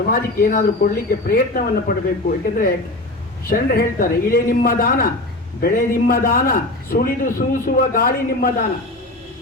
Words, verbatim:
ಸಮಾಜಕ್ಕೆ ಏನಾದರೂ ಕೊಡಲಿಕ್ಕೆ ಪ್ರಯತ್ನವನ್ನು ಪಡಬೇಕು. ಏಕೆಂದರೆ ಶರಣರು ಹೇಳ್ತಾರೆ, ಇಳೆ ನಿಮ್ಮ ದಾನ, ಬೆಳೆ ನಿಮ್ಮ ದಾನ, ಸುಳಿದು ಸೂಸುವ ಗಾಳಿ ನಿಮ್ಮ ದಾನ.